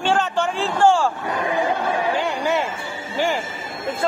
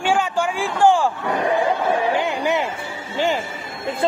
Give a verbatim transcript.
Mira, tú eres listo. Ne, ne, ne.